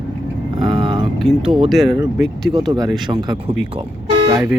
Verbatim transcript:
কিন্তু ওদের ব্যক্তিগত গাড়ির সংখ্যা খুবই কম। প্রাইভেট